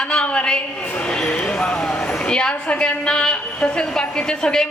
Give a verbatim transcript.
अनावर आहे या सगळ्यांना तसेच बाकीचे सगळे